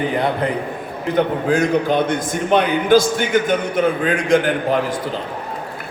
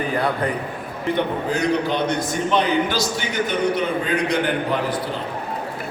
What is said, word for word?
యాభై వేడుక కాదు, సినిమా ఇండస్ట్రీకి జరుగుతున్న వేడుకగా నేను భావిస్తున్నాను.